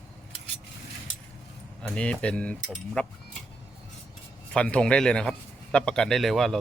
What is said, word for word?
อันนี้เป็นผมรับฟันธงได้เลยนะครับรับประกันได้เลยว่าเรา